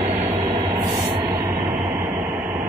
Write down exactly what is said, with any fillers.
(no speech)